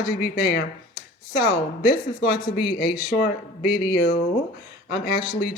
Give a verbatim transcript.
G B fam. So this is going to be a short video. I'm actually